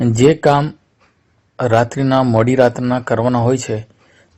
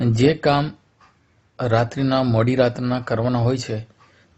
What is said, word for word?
જે કામ રાત્રિના મોડી રાતના કરવાના હોય છે